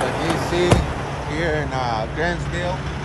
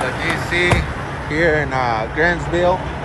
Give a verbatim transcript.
As you see here in uh, Grantsville,